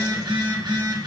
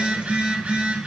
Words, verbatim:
(no speech)